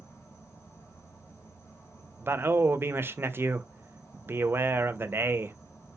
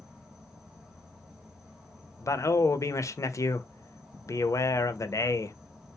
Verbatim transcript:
But oh, Beamish nephew, beware of the day.